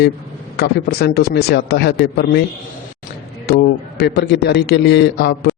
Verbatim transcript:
काफ़ी परसेंट उसमें से आता है पेपर में। तो पेपर की तैयारी के लिए आप